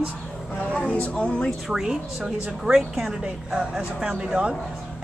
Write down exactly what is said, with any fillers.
Uh, he's only three, so he's a great candidate uh, as a family dog.